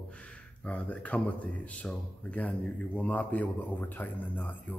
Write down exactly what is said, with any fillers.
uh, that come with these. So again, you, you will not be able to over tighten the nut. You'll